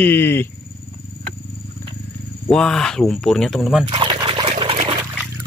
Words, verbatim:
Ih. Wah, lumpurnya teman-teman.